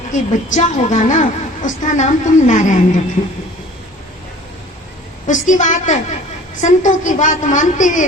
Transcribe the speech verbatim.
एक बच्चा होगा ना, उसका नाम तुम नारायण रखना। उसकी बात, संतों की बात मानते हुए